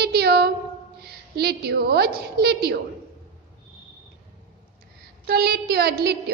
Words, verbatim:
લીટીઓ, લીટીઓ જ લીટીઓ. તો લીટીઓ જ લીટીઓ.